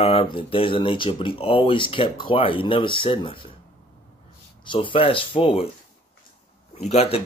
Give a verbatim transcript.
and things of nature, but he always kept quiet. He never said nothing. So fast forward, you got the